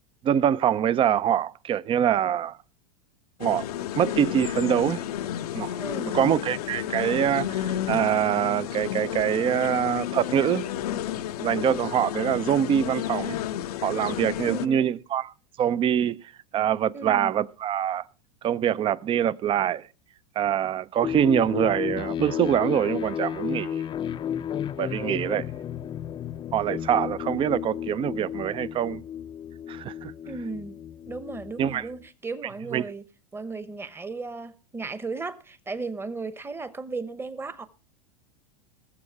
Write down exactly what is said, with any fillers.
Dân văn phòng bây giờ họ kiểu như là họ mất ý chí phấn đấu ấy. Nó có một cái cái cái à, cái cái cái à, thuật ngữ dành cho họ, đấy là zombie văn phòng. Họ làm việc như, như những con zombie, à, vật vã vật vã, công việc lặp đi lặp lại. À, có khi nhiều người bức xúc lắm rồi nhưng còn chẳng muốn nghỉ, bởi vì nghỉ lại họ lại sợ là không biết là có kiếm được việc mới hay không. Ừ, đúng rồi, đúng Nhưng rồi, mà đúng rồi. Kiểu mọi mình mình người mọi người ngại ờ, ngại thử thách, tại vì mọi người thấy là công việc nó đang quá ổn.